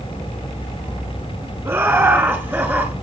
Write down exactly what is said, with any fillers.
(no speech)